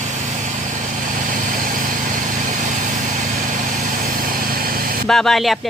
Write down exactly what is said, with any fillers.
बाबा आले आपल्या